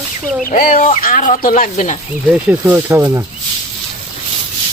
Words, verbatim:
আর অত লাগবে না, বেশি খাবে না।